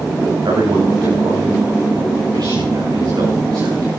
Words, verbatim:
everyone looked at what the machine that is double extended.